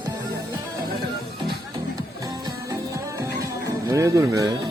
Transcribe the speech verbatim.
Niye durmuyor ya?